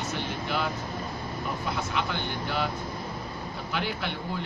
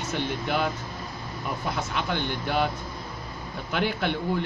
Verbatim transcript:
الليدات أو فحص عطل الليدات. الطريقة الأولى